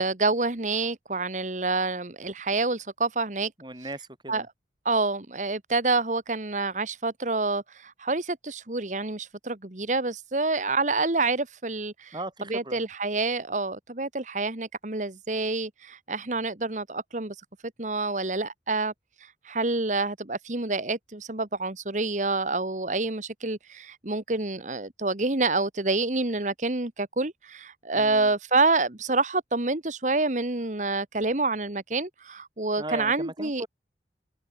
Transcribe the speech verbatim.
الجو هناك وعن ال الحياة والثقافة هناك. والناس ف وكده. آه، ابتدى هو كان عاش فترة حوالي ست شهور يعني مش فترة كبيرة، بس على الأقل عرف ال آه، في طبيعة خبرة. الحياة آه، طبيعة الحياة هناك عاملة إزاي، إحنا هنقدر نتأقلم بثقافتنا والّا لأ، هل هتبقى في مضايقات بسبب عنصرية أو أي مشاكل ممكن آآ تواجهنا أو تضايقني من المكان ككل. إمم. آآ، فبصراحة اتطمنت شوية من آه، كلامه عن المكان، آه، وكان يعني كان مكان عندي كوي